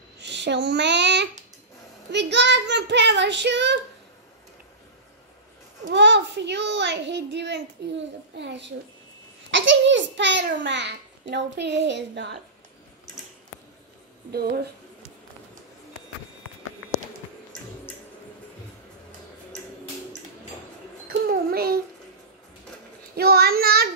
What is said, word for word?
So man, we got my parachute. Well, for you, he didn't use a parachute. I think he's Spider-Man. No, Peter is not. Dude. Come on, man. Yo, I'm not